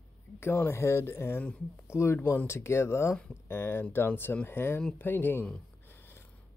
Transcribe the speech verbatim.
gone ahead and glued one together and done some hand painting.